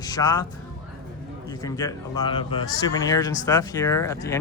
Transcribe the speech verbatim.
shop. You can get a lot of uh, souvenirs and stuff here at the